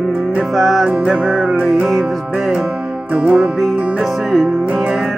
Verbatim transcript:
If I never leave this bed, don't wanna be missing me at